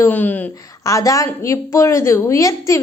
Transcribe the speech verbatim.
அதான் இப்பொழுது உயர்த்தி